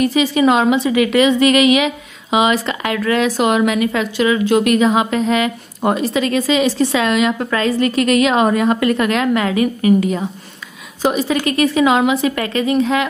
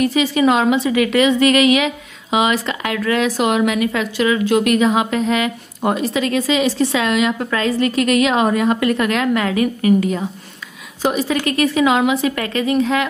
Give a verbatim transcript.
पीछे इसकी नॉर्मल सी डिटेल्स दी गई है, इसका एड्रेस और मैन्युफैक्चरर जो भी यहाँ पे है, और इस तरीके से इसकी यहाँ पे प्राइस लिखी गई है और यहाँ पे लिखा गया है मेड इन इंडिया। सो इस तरीके की इसकी नॉर्मल सी पैकेजिंग है